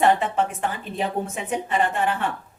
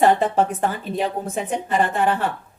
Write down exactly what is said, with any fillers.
साल तक पाकिस्तान इंडिया को मुसलसल हराता रहा।